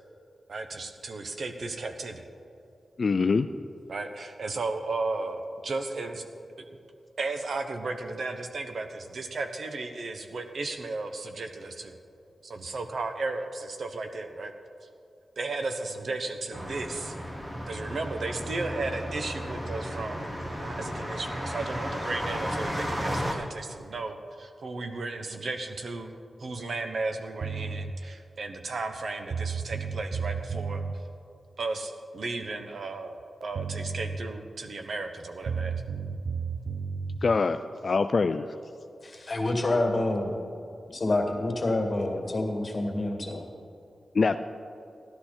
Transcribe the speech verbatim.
right, to, to escape this captivity. Mm-hmm. Right? And so uh, just as, as Ak is breaking it down, just think about this. This captivity is what Ishmael subjected us to. So the so-called Arabs and stuff like that, right? They had us in subjection to this. Because remember, they still had an issue with us from as a condition. So I don't want to break down so they can have some context to know who we were in subjection to, whose landmass we were in, and the time frame that this was taking place right before us leaving uh, uh, to escape through to the Americas or whatever it is. God, all praises. Hey, what tribe, uh, Salaki, what tribe uh, Tola was from again? So, Nap.